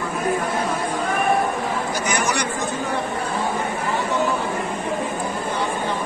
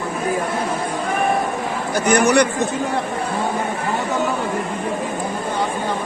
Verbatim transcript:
দিয়ে বলে প্রচুর